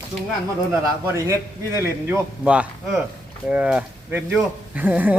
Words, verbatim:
ทำงานมาโดนอะไรบ่ได้เฮ็ดมีแต่เล่นอยู่บ่เออเออเล่นอยู่